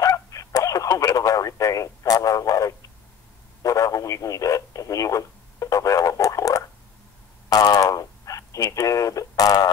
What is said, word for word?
a little bit of everything, kind of like whatever we needed, he was available for. Um, he did. Uh,